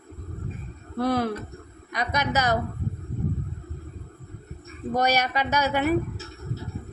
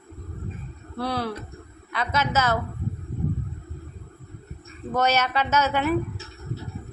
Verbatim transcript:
হুম আকার দাও, বয় আকার দাও এখানে।